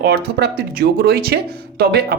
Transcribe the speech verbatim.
অর্থপ্রাপ্তির যোগ রয়েছে, তবে